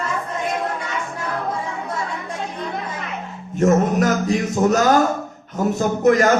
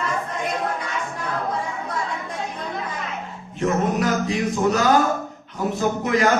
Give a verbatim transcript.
यहुन्ना तीन सोलह हम सबको याद